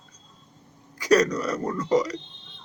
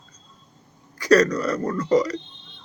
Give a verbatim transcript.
কেন এমন হয়?